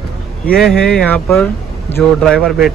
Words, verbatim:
ये है यहाँ पर जो ड्राइवर बैठ